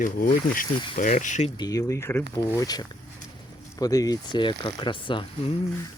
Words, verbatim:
Сьогоднішній перший білий грибочок. Подивіться, яка краса. М-м.